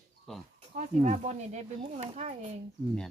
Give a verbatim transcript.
ก็สิว่าบนนี่ได้ไปมุ้งหลังคาเองแม่น